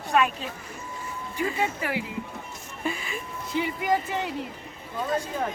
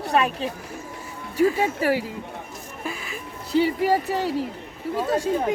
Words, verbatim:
cycle জুটের তৈরি শিল্পী হচ্ছে তুমি তো শিল্পী